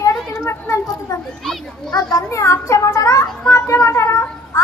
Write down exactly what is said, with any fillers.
ఏడు కిలోమీటర్లు వెళ్ళిపోతుందండి. దాన్ని ఆప్ చేయమంటారా ఆప్ చేయమంటారా?